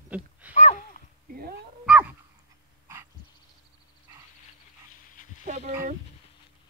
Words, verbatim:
Yeah. Pepper.